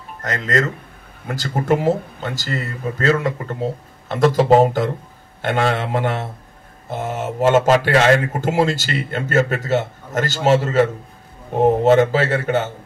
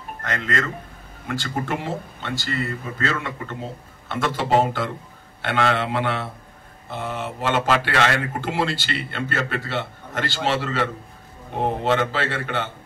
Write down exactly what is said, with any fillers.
ఆయన లేరు. మంచి కుటుంబం, మంచి పేరున్న కుటుంబం, అందరితో బాగుంటారు. ఆయన మన వాళ్ళ పార్టీ ఆయన కుటుంబం నుంచి ఎంపీ అభ్యర్థిగా హరీష్ మాధుర్ గారు వారి అబ్బాయి గారు ఇక్కడ